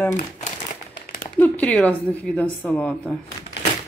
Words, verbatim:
Ну, три разных вида салата.